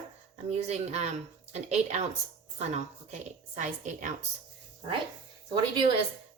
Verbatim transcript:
I'm using um, an eight ounce funnel, okay, size eight ounce. All right. So what you do is